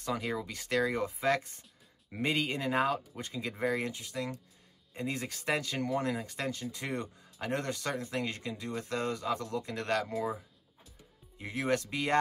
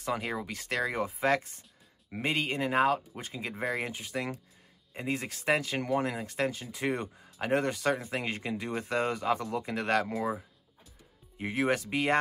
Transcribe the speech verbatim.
on here will be stereo effects, MIDI in and out, which can get very interesting. And these extension one and extension two, I know there's certain things you can do with those. I'll have to look into that more. Your U S B out.